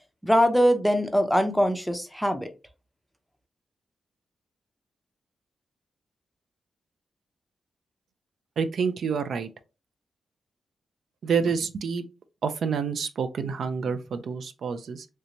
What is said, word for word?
rather than an unconscious habit. I think you are right. There is deep, often unspoken hunger for those pauses.